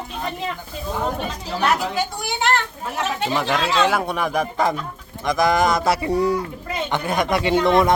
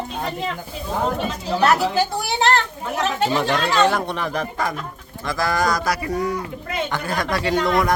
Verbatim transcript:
Bakit may tuya na? Tumagari kayo lang kung nadatan. At atakin, atakin lungon